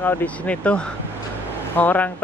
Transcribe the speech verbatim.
Kalau di sini tuh orang